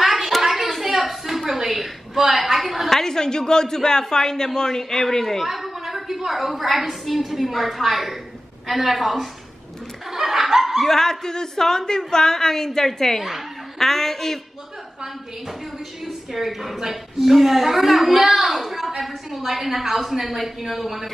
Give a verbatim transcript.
Actually, I can stay up super late, but I can live. Allison, you go to bed at five in the morning every day. Why, but whenever people are over, I just seem to be more tired. And then I fall. You have to do something fun and entertaining. And if look at fun games to do, we should use scary games. Like, yes. Remember that one no. where you turn off every single light in the house and then, like, you know, the one that